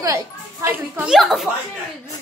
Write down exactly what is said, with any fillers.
Great. How do we come?